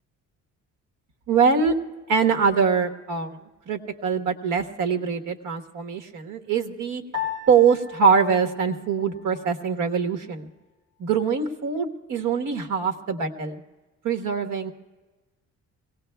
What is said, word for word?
Well, another um, critical but less celebrated transformation is the post harvest and food processing revolution. Growing food is only half the battle. Preserving